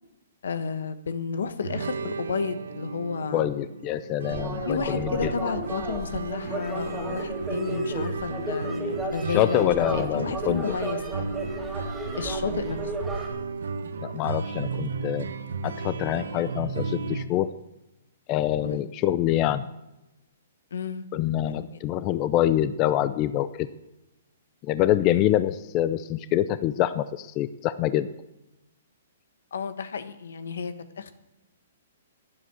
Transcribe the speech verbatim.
آآ بنروح في الآخر في الأُبيض اللي هو كويس، يا سلام! في الأُبيض واحد جميل برضه تبع جدًا. القوات المسلحة، وواحد تاني مش عارفة ال شاطئ الغابات والّا والّا والّا الأماكن فندق؟ المميزة. الشاطئ نفسه. لأ ما أعرفش، أنا كنت قعدت فترة هناك حوالي خمسة أو ست شهور آآ شغل يعني. إمم. كنا كنت باروح الأُبيض ده وعجيبة وكده. هي بلد جميلة بس بس مشكلتها في الزحمة في الصيف، زحمة جدًا. آه ده حقيقي، يعني هي كانت آخ